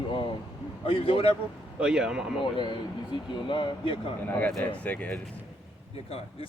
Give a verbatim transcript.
Um, are you doing that, bro? Oh yeah, I'm. I'm on Ezekiel nine. Yeah, come on. And I got that second. Yeah, come on.